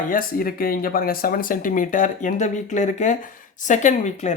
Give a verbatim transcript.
S இருக்குது. இங்கே பாருங்கள் செவன் சென்டிமீட்டர் எந்த வீக்கில் இருக்குது? செகண்ட் வீக்கில் இருக்குது.